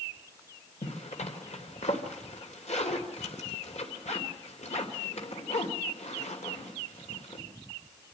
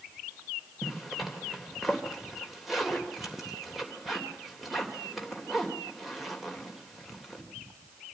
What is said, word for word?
(no speech)